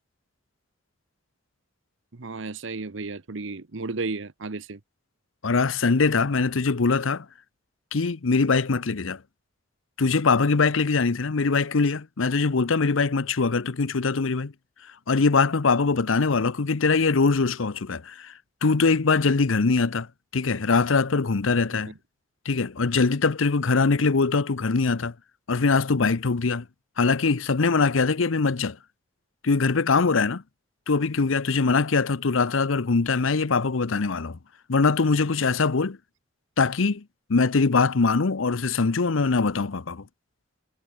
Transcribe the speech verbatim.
हाँ ऐसा ही है भैया, थोड़ी मुड़ गई है आगे से। और आज संडे था, मैंने तुझे बोला था कि मेरी बाइक मत लेके जा। तुझे पापा की बाइक लेके जानी थी ना, मेरी बाइक क्यों लिया? मैं तुझे बोलता मेरी बाइक मत छुआ कर, तो क्यों छूता तू मेरी बाइक? और ये बात मैं पापा को बताने वाला हूँ, क्योंकि तेरा ये रोज रोज का हो चुका है। तू तो एक बार जल्दी घर नहीं आता, ठीक है, रात रात पर घूमता रहता है, ठीक है, और जल्दी तब तेरे को घर आने के लिए बोलता हूँ, तू घर नहीं आता। और फिर आज तू बाइक ठोक दिया। हालांकि सबने मना किया था कि अभी मत जा, क्योंकि घर पे काम हो रहा है ना। तू अभी क्यों गया? तुझे मना किया था, तू रात रात भर घूमता है। मैं ये पापा को बताने वाला हूँ, वरना तू मुझे कुछ ऐसा बोल ताकि मैं तेरी बात मानूं और उसे समझूं और मैं ना बताऊं पापा को।